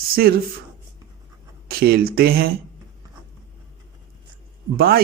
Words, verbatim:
सिर्फ खेलते हैं। बा